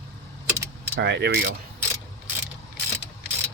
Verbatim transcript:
All right, there we go.